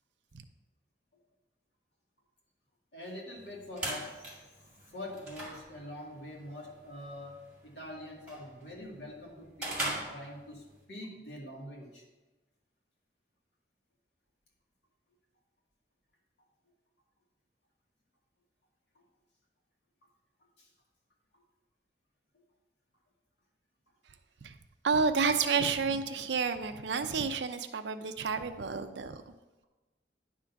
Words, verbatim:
A little bit for that. Food goes a long way. Most uh, Italians are very welcome to people trying to speak their language. Oh, that's reassuring to hear. My pronunciation is probably terrible, though.